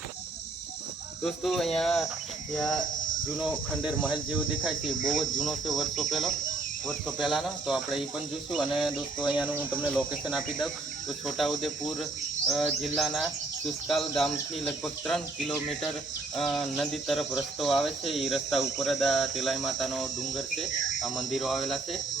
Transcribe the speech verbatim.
દોસ્તો અહીંયા ત્યાં જૂનો ખંડેર મહેલ જેવું દેખાય છે, બહુ જ જૂનો છે, વર્ષો પહેલો વર્ષો પહેલાંનો. તો આપણે એ પણ જોઈશું. અને દોસ્તો અહીંયાનું હું તમને લોકેશન આપી દઉં તો છોટાઉદેપુર જિલ્લાના સુસ્કાલ ગામથી લગભગ ત્રણ કિલોમીટર નદી તરફ રસ્તો આવે છે. એ રસ્તા ઉપર જ આ તેલાઈ માતાનો ડુંગર છે, આ મંદિરો આવેલા છે.